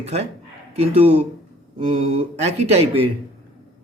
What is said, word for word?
খায়, কিন্তু একই টাইপের